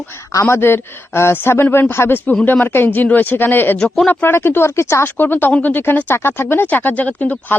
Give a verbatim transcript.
আমাদের seven point five SP Honda মার্কা engine রয়েছে এখানে। যখন আপনারা কিন্তু আর কি চাষ করবেন তখন কিন্তু এখানে চাকা থাকবে না, চাকার জায়গা কিন্তু